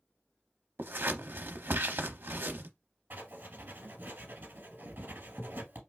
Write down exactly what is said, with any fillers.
(no speech)